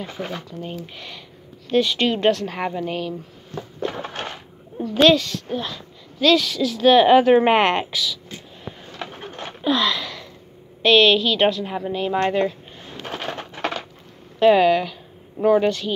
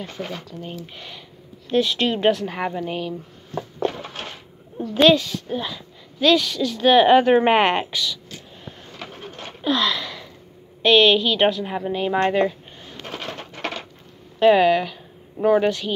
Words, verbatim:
I forgot the name. This dude doesn't have a name. This, uh, this is the other Max. Uh, he doesn't have a name either. Uh, nor does he.